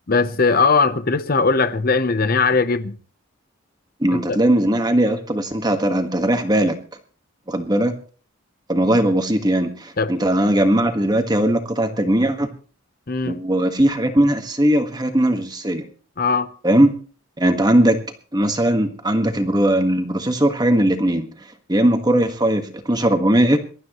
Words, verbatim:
بس اه انا كنت لسه هقول لك هتلاقي الميزانية عالية جدا. ما انت انت هتلاقي الميزانيه عاليه يا اسطى، بس انت هتر... انت هتريح بالك، واخد بالك؟ فالموضوع هيبقى بسيط يعني. طب. انت انا جمعت دلوقتي هقول لك قطع التجميع، امم. وفي حاجات منها اساسيه وفي حاجات منها مش اساسيه. اه. فاهم؟ يعني انت عندك مثلا، عندك البرو... البروسيسور حاجه من الاثنين، يا اما كور اي خمسة اتناشر اربعمية اف،